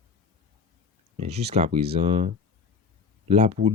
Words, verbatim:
Mais jusqu'à présent, là pour